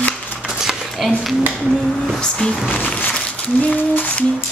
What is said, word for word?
And lips me, lips me.